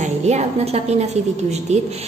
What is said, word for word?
عاودنا تلاقينا في فيديو جديد.